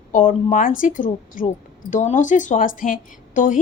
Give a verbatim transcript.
और मानसिक रूप रूप दोनों से स्वस्थ हैं तो ही